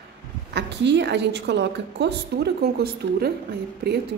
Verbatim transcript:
Aqui a gente coloca costura com costura, aí é preto